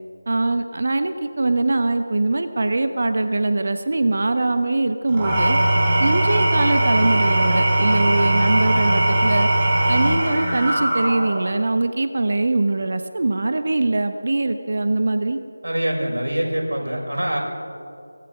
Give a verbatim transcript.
ஆ நான் என்ன கேட்க வந்தேன்னா, இப்போ இந்த மாரி பழைய பாடல்கள் அந்த ரசனை மாறாமலே இருக்கும்போது, இன்றைய கால தலைமுறையினரோட இல்ல ஒரு நண்பர்கள் வட்டத்தில அ நீங்க வந்து தனிச்சு தெரியிறீங்களா? இல்ல அவங்க கேட்பாங்களா? "ஏய் உன்னோட ரசனை மாறவே இல்ல. அப்படியே இருக்கு." அந்த மாதிரி? நெறையா இருக்கு. நெறைய கேட்பாங்க. ஆனா